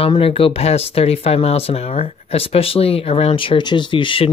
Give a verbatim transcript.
I'm going to go past thirty-five miles an hour, especially around churches. You shouldn't